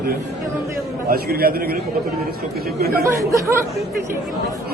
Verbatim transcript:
Yanındayalım. Ayşegül geldiğine göre kapatabiliriz. Çok teşekkür ederim. Tamam, teşekkürler.